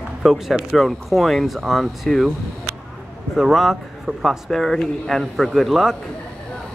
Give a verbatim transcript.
Folks have thrown coins onto the rock for prosperity and for good luck.